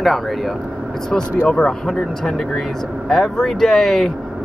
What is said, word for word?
Down radio. It's supposed to be over one hundred ten degrees every day